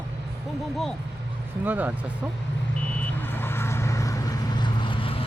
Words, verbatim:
공공공. 승관도 안 찼어?